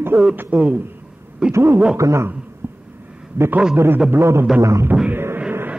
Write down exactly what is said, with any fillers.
Quote, oh, it won't work now because there is the blood of the Lamb.